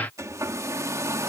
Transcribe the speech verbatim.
(no speech)